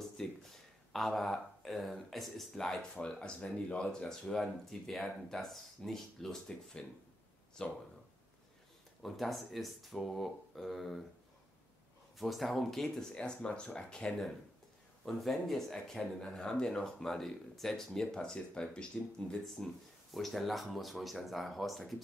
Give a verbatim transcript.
lustig. Aber äh, es ist leidvoll. Also wenn die Leute das hören, die werden das nicht lustig finden. So, ne? Und das ist, wo, äh, wo es darum geht, es erstmal zu erkennen. Und wenn wir es erkennen, dann haben wir noch mal, die, selbst mir passiert bei bestimmten Witzen, wo ich dann lachen muss, wo ich dann sage, Horst, da gibt